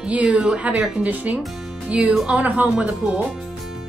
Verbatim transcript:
you have air conditioning, you own a home with a pool,